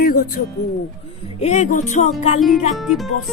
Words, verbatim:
ଏ ଗଛକୁ ଏ ଗଛ କାଲି ରାତି ବସ